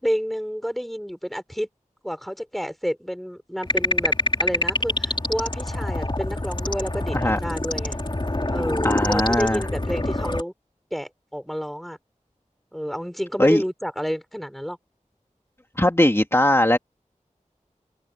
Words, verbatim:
เพลงหนึ่งก็ได้ยินอยู่เป็นอาทิตย์กว่าเขาจะแกะเสร็จเป็นมันเป็นแบบอะไรนะคือเพราะว่าพี่ชายอะเป็นนักร้องด้วยแล้วก็ดีดกีฮะตาร์ด้วยไงเอออ่เราก็ได้ยินาแต่เพลงที่เขาแกะออกมาร้องอะเออเอาจริงๆก็ไม่เอ้ยได้รู้จักอะไรขนาดนั้นหรอกถ้าดีดกีตาร์และ